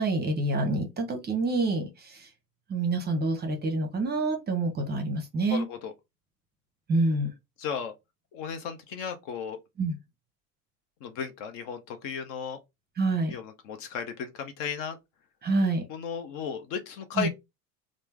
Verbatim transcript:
ないエリアに行った時に、皆さんどうされているのかなって思うことはありますね。なるほど。うん。じゃあ、お姉さん的にはこう、うん。の文化、日本特有のはい。ゴミをなんか持ち帰る文化みたいなはい。ものを、どうやってそのかいはい。